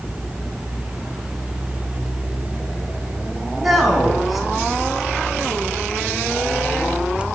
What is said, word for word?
No!